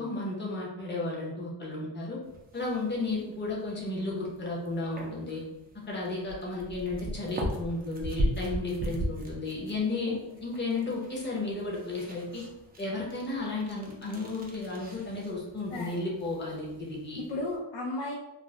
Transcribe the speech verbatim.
మనతో మాట్లాడేవాళ్ళంటూ ఒకళ్ళుంటారు. అలా ఉంటే నీకు కూడా కొంచెం ఇల్లు గుర్తు రాకుండా ఉంటుంది. అక్కడ అదే కాక మనకేంటంటే చలి ఎక్కువ ఉంటుంది. టైమ్ డిఫరెన్స్ ఉంటుంది. ఇయన్నీ ఇంకేంటంటే ఒకేసారి మీద పడిపోయేసరికి ఎవరికైనా అలాంటి అను అనుభూతి అనుభూతి అనేది వస్తూ ఉంటుంది. సరే. ఎళ్ళిపోవాలి తిరిగి. ఇప్పుడు అమ్మాయి